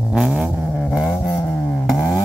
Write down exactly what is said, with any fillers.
(no speech)